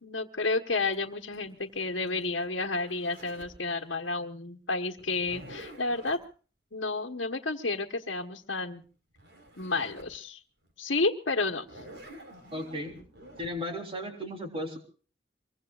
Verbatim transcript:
No creo que haya mucha gente que debería viajar y hacernos quedar mal a un país que, la verdad, no, no me considero que seamos tan malos. Sí, pero no. Ok. Sin embargo, ¿sabes cómo se puede